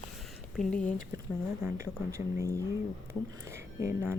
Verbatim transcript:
పిండి వేయించి పెట్టుకున్నాం కదా దాంట్లో కొంచెం నెయ్యి ఉప్పు నాన